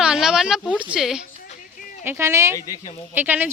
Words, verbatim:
রান্না বান্না পুড়ছে এখানে এখানে